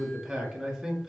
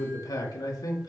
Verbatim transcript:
with the pack. And I think